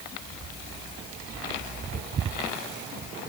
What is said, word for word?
(no speech)